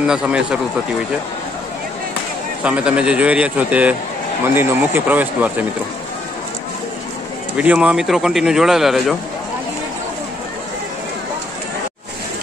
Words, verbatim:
ના સમયે શરૂ થતી હોય છે। સામે તમે જે જોઈ રહ્યા છો તે મંદિરનો મુખ્ય પ્રવેશ દ્વાર છે મિત્રો। વિડીયોમાં મિત્રો કન્ટિન્યુ જોડાયેલા રહેજો।